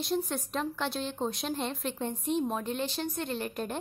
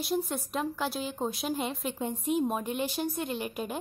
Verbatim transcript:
System का जो ये क्वेश्चन है फ्रीक्वेंसी मॉड्यूलेशन से रिलेटेड है।